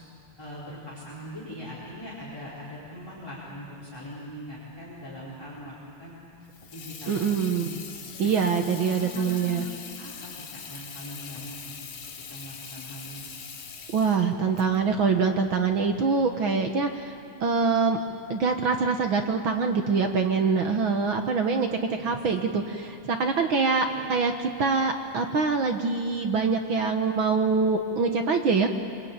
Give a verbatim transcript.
eee, berpasangan gini ya, artinya ada ada temanlah untuk saling mengingatkan dalam hal melakukan digital Mhm. ini. Iya, jadi ada Kalau temennya. menurut apa sih Kak yang paling baik untuk kita melakukan hal ini? Wah, tantangannya kalau dibilang tantangannya itu kayaknya, mmm, gat rasa-rasa gatel tangan gitu ya, pengen, eee, apa namanya, ngecek-ngecek H P gitu. Seakan-akan kayak kayak kita, apa, lagi banyak yang mau nge-chat aja ya.